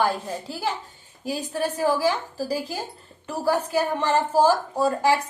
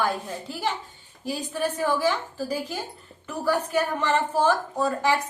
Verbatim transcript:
पाई है। ठीक है, ये इस तरह से हो गया। तो देखिए टू का स्क्वायर हमारा फोर और एक्स